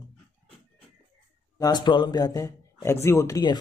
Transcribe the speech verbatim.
Last problem पे आते हैं। एक्स जी ओ थ्री एफ